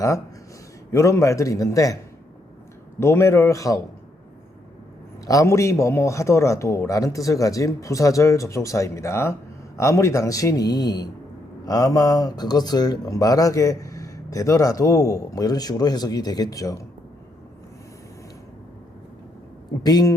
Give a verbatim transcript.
이런 말들이 있는데, no matter how, 아무리 뭐뭐 하더라도 라는 뜻을 가진 부사절 접속사입니다. 아무리 당신이 아마 그것을 말하게 되더라도 뭐 이런 식으로 해석이 되겠죠. being